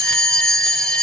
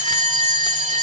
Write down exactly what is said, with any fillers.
(no speech)